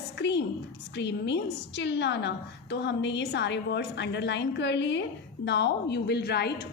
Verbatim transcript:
Scream, scream means चिल्लाना। तो हमने ये सारे वर्ड्स अंडरलाइन कर लिए। Now you will write